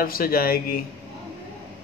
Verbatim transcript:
से जाएगी।